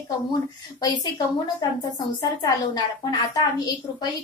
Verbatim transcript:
कमवून पैसे कमवूनच आमचा संसार चालवणार, पण आता आम्ही एक रुपये